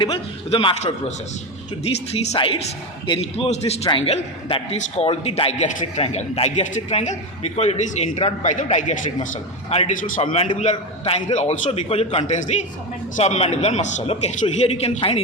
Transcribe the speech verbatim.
with the mastoid process. So these three sides enclose this triangle that is called the digastric triangle. Digastric triangle because it is entered by the digastric muscle, and it is called submandibular triangle also because it contains the submandibular muscle. Okay, so here you can find